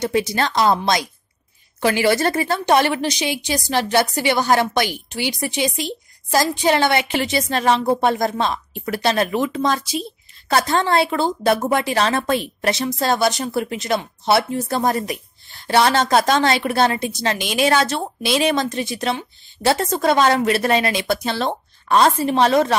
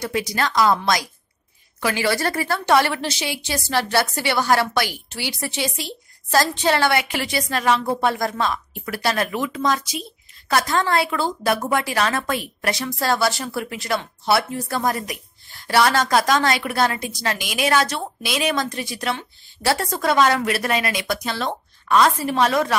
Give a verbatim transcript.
పెట్టిన ఆ అమ్మాయి కొన్ని రోజుల క్రితం టాలీవుడ్ ను షేక్ చేసిన డ్రగ్స్ వ్యవహారంపై ట్వీట్స్ చేసి సంచలన వ్యాఖ్యలు చేసిన రామ్ గోపాల్ వర్మ ఇప్పుడు తన రూట్ మార్చి కథానాయకుడు దగ్గుబాటి రానాపై ప్రశంసల వర్షం కురిపించడం హాట్ న్యూస్ గా మారింది. రానా కథానాయకుడిగా నటించిన నేనే రాజు నేనే మంత్రి చిత్రం గత శుక్రవారం విడుదలైన నేపథ్యంలో ఆ సినిమాలో